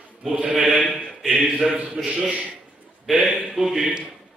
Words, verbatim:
muhtemelen elinizden tutmuştur ve bugün